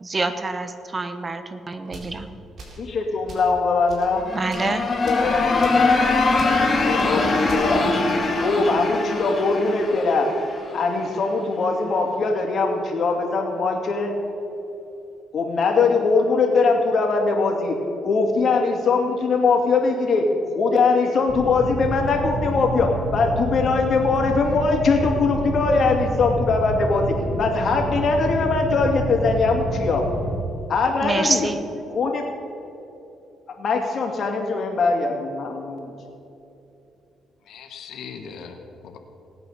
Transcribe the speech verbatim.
زیادتر از تایم براتون تایم بگیرم. میشه جمله رو ببندم؟ بله. او همون چیا قربونت برم. انیسامو تو بازی مافیا داری همون چیا بزن رو مایکه. خب نداری قربونت برم تو روند بازی. گفتی امیرسام میتونه مافیا بگیره. خود امیرسام تو بازی به من نگفته مافیا. بعد تو بلایند معارفه مایکتو فروختی به آقای امیرسام تو روند بازی. پس حقی نداری به من تارگت بزنی همون چیا. مرسی. خود مکس جان چالش رو بهم برگردون. مرسی.